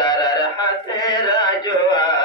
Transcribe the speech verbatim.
তারার হাতে রাজওয়া